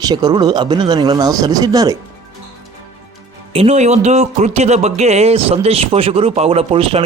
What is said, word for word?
ಶಿಕ್ಷಕರುಗಳು ಅಭಿನಂದನೆಗಳನ್ನು ಸಲ್ಲಿಸಿದ್ದಾರೆ. ಇನ್ನು ಈ ಒಂದು ಕೃತ್ಯದ ಬಗ್ಗೆ ಸಂದೇಶ್ ಪೋಷಕರು ಪಾವಗಡ ಪೊಲೀಸ್ ಠಾಣೆ